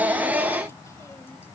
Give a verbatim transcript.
(no speech)